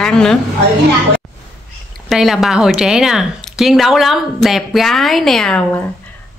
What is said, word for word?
ăn nữa. Đây là bà hồi trẻ nè, chiến đấu lắm, đẹp gái nè,